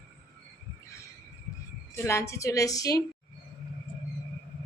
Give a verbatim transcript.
তো লাঞ্চে চলে এসেছি।